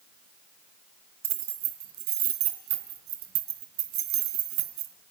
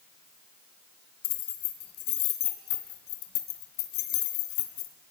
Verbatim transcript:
(no speech)